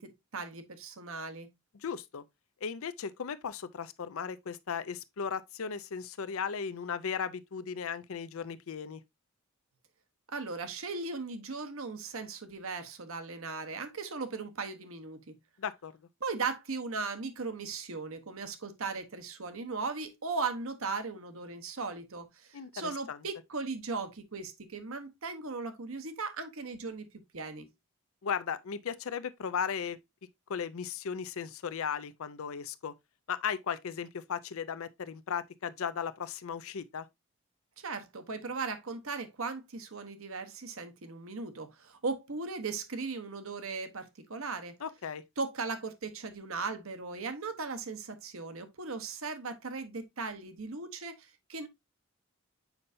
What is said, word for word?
dettagli personali. Giusto. E invece come posso trasformare questa esplorazione sensoriale in una vera abitudine anche nei giorni pieni? Allora, scegli ogni giorno un senso diverso da allenare, anche solo per un paio di minuti. D'accordo. Poi datti una micromissione, come ascoltare tre suoni nuovi o annotare un odore insolito. Sono Interessante. piccoli giochi questi che mantengono la curiosità anche nei giorni più pieni. Guarda, mi piacerebbe provare piccole missioni sensoriali quando esco, ma hai qualche esempio facile da mettere in pratica già dalla prossima uscita? Certo, puoi provare a contare quanti suoni diversi senti in un minuto, oppure descrivi un odore particolare. Ok. Tocca la corteccia di un albero e annota la sensazione, oppure osserva tre dettagli di luce che